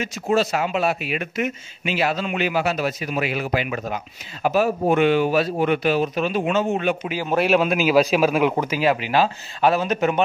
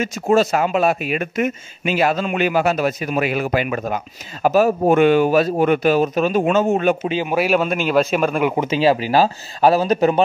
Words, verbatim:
பிரித்து கூட சாம்பலாக எடுத்து நீங்கள் அதன் மூலியமாக அந்த வசிய முறைகளுக்கு பயன்படுத்தலாம். அப்போ ஒரு ஒரு ஒருத்தர் வந்து உணவு உள்ளக்கூடிய முறையில் வந்து நீங்கள் வசிய மருந்துகள் கொடுத்தீங்க அப்படின்னா அதை வந்து பெரும்பாலும்